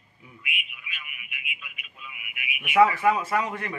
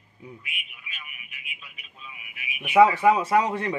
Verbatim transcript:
सामु सामु सामुको चाहिँ